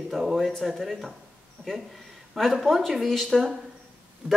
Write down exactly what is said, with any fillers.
ou etc e tal, ok? Mas do ponto de vista